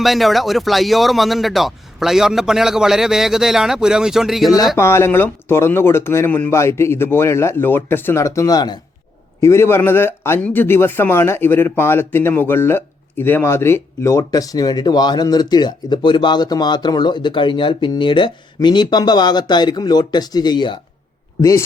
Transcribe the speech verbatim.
അവിടെ ഒരു ഫ്ലൈ ഓവറും വന്നിട്ടുണ്ട് കേട്ടോ. ഫ്ലൈ ഓവറിന്റെ പണികളൊക്കെ വളരെ വേഗതയിലാണ് പുരോഗമിച്ചുകൊണ്ടിരിക്കുന്നത്. എല്ലാ പാലങ്ങളും തുറന്നു കൊടുക്കുന്നതിന് മുൻപായിട്ട് ഇതുപോലെയുള്ള ലോഡ് ടെസ്റ്റ് നടത്തുന്നതാണ്. ഇവർ പറഞ്ഞത് അഞ്ച് ദിവസമാണ് ഇവരൊരു പാലത്തിന്റെ മുകളിൽ ഇതേമാതിരി ലോഡ് ടെസ്റ്റിന് വേണ്ടിയിട്ട് വാഹനം നിർത്തിയിടുക. ഇതിപ്പോൾ ഒരു ഭാഗത്ത് മാത്രമുള്ളൂ. ഇത് കഴിഞ്ഞാൽ പിന്നീട് മിനി പമ്പ ഭാഗത്തായിരിക്കും ലോഡ് ടെസ്റ്റ് ചെയ്യുക.